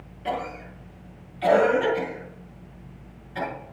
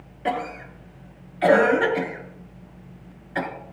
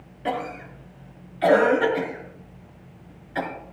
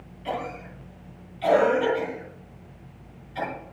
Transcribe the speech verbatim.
(no speech)